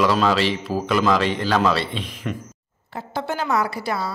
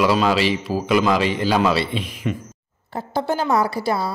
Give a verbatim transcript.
Colour മാറി, പൂക്കൾ മാറി, എല്ലാം മാറി. കട്ടപ്പന മാർക്കറ്റ്